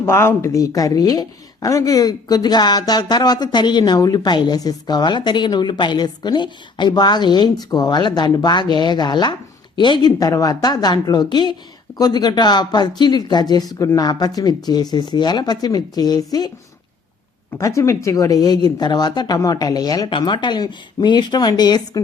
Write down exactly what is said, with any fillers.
బాగుంటుంది ఈ కర్రీ. అలాగే కొద్దిగా తర్వాత తరిగిన ఉల్లిపాయలు వేసేసుకోవాలి. తరిగిన ఉల్లిపాయలు వేసుకొని అవి బాగా వేయించుకోవాలి. దాన్ని బాగా వేయగాల. వేగిన తర్వాత దాంట్లోకి కొద్దిగా చీలికగా చేసుకున్న పచ్చిమిర్చి వేసేసేయాలి. పచ్చిమిర్చి వేసి పచ్చిమిర్చి కూడా వేగిన తర్వాత టమోటాలు వేయాలి. టమోటాలు మీ ఇష్టం అండి, వేసుకుంటే